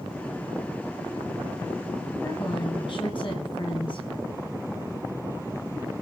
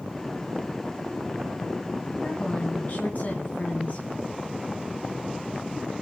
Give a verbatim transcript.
Short-sighted friends.